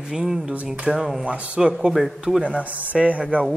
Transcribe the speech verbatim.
Bem-vindos, então, à sua cobertura na Serra Gaúcha.